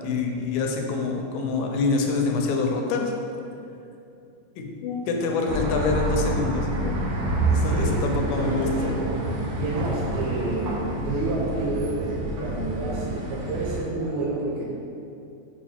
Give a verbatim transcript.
y, y hace como, como alineaciones demasiado rotas y que te borren el tablero en dos segundos. Eso, eso tampoco me gusta. Y además, eh, yo digo que puede ser muy bueno porque